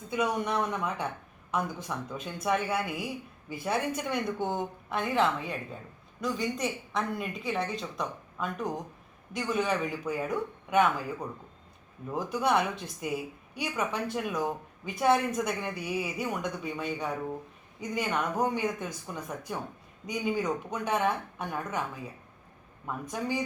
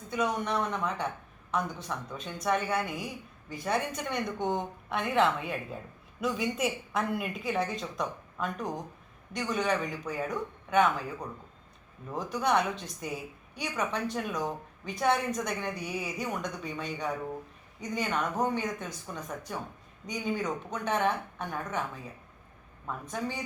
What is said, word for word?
స్థితిలో ఉన్నామన్నమాట. అందుకు సంతోషించాలి కానీ విచారించడం ఎందుకు అని రామయ్య అడిగాడు. నువ్వు వింతే అన్నింటికి ఇలాగే చెబుతావు అంటూ దిగులుగా వెళ్ళిపోయాడు రామయ్య కొడుకు. లోతుగా ఆలోచిస్తే ఈ ప్రపంచంలో విచారించదగినది ఏదీ ఉండదు భీమయ్య గారు. ఇది నేను అనుభవం మీద తెలుసుకున్న సత్యం. దీన్ని మీరు ఒప్పుకుంటారా అన్నాడు రామయ్య. మంచం మీద